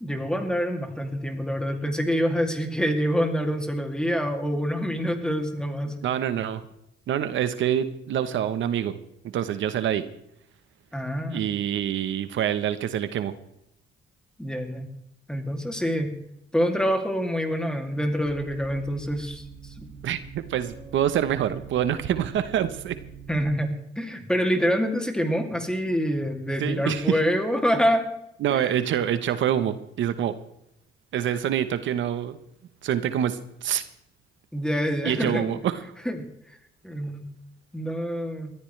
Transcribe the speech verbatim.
Llegó Wonder bastante tiempo, la verdad. Pensé que ibas a decir que llegó a andar un solo día o unos minutos nomás. No, no, no. No, no, es que la usaba un amigo. Entonces yo se la di. Ah, Y fue él al que se le quemó. ya, ya. Entonces sí, fue un trabajo muy bueno dentro de lo que cabe. Entonces, Pues pudo ser mejor, pudo no quemarse. pero literalmente se quemó así de Sí. tirar fuego. No, hecho, hecho fue humo. Hizo como ese sonidito que uno siente como es Ya, ya. y echó humo. No.